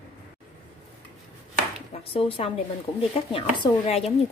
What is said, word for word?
Gọt su xong thì mình cũng đi cắt nhỏ su ra giống như